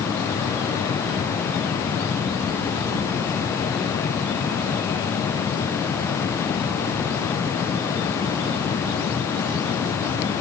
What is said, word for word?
(no speech)